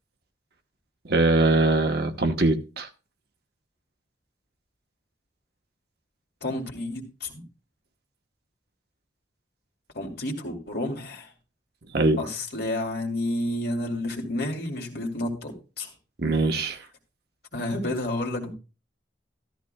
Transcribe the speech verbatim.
آه، تنطيط. تنطيط. تنطيط ورمح. أيوة. أصل يعني أنا اللي في دماغي مش بيتنطط. ماشي. فهبدها أقول لك